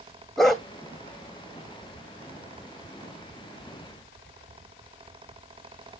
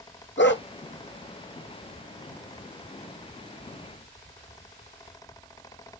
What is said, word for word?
(no speech)